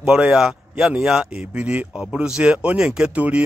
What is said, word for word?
kpọrọ ya ya na ya ebiri ọ bụrụzie onye nke tụrụ